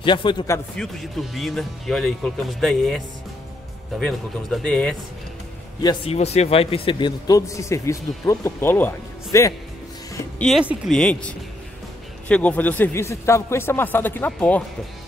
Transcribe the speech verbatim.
Já foi trocado filtro de turbina. E olha aí, colocamos D S. Tá vendo? Colocamos da D S. E assim você vai percebendo todo esse serviço do protocolo Águia, certo? E esse cliente chegou a fazer o serviço e estava com esse amassado aqui na porta.